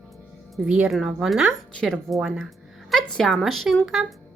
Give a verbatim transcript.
Вірно, вона червона. А ця машинка?